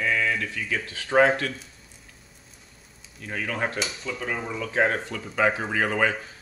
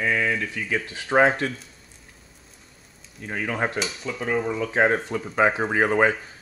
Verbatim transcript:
And if you get distracted, you know, you don't have to flip it over, look at it, flip it back over the other way.